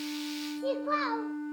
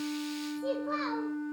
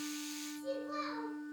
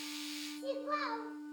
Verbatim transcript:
She fell.